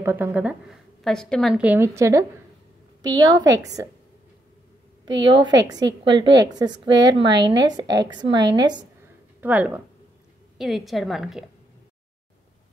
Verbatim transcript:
అయిపోతాం కదా. ఫస్ట్ మనకి ఏమి ఇచ్చాడు, P of X P of X equal to X square minus X minus twelve ఇది ఇచ్చాడు మనకి.